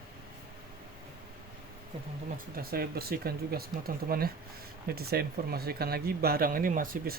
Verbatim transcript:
Oke teman-teman, sudah saya bersihkan juga semua teman-teman ya. Jadi saya informasikan lagi, barang ini masih bisa